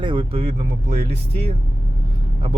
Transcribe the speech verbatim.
у відповідному плейлісті